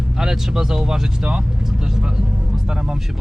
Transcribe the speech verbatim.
Ale trzeba zauważyć to, co też postaram wam się